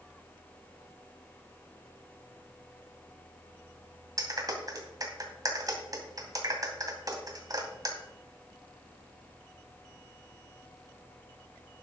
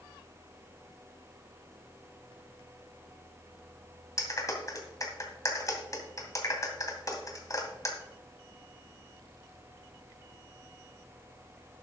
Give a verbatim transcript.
(no speech)